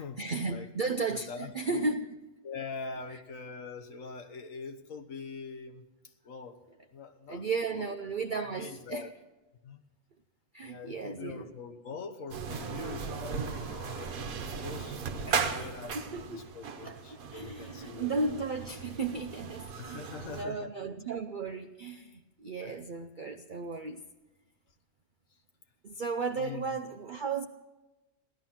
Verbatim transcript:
like Don't touch. that. Yeah, because well, it, it could be well, not not Yeah, no, for we damage. me, but mhm. Yeah, it could Yes, be or yes. for golf or for you. So yeah, I have this cockroach, so you can see it. Don't touch me. Yes. No, no, don't worry. Yes, of course, no worries. So what? the- What? How's